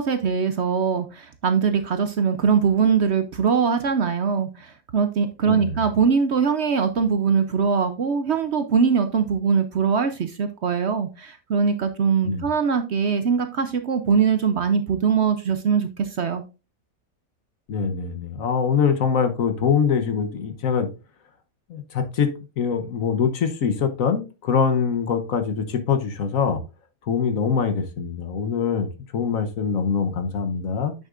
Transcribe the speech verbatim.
것에 대해서 남들이 가졌으면 그런 부분들을 부러워하잖아요. 그러니 네네. 그러니까 본인도 형의 어떤 부분을 부러워하고 형도 본인이 어떤 부분을 부러워할 수 있을 거예요. 그러니까 좀 네. 편안하게 생각하시고 본인을 좀 많이 보듬어 주셨으면 좋겠어요. 네네네. 아 오늘 정말 그 도움 되시고 이 제가 자칫 이거 뭐 놓칠 수 있었던 그런 것까지도 짚어 주셔서 도움이 너무 많이 됐습니다. 오늘 좋은 말씀 너무너무 감사합니다.